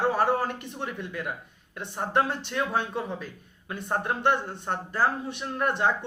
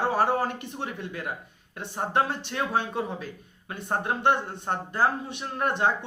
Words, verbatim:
আরো আরো অনেক কিছু করে ফেলবে এরা, এটা সাদ্দামের চেয়েও ভয়ঙ্কর হবে। মানে সাদ্দামটা সাদ্দাম হোসেনরা যা